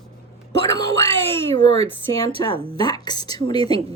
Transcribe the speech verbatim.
Put him away, roared Santa, vexed. What do you think